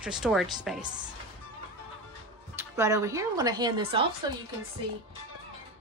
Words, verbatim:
extra storage space. Right over here, I'm going to hand this off so you can see